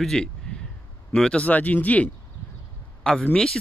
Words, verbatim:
людей. Но это за один день. А в месяц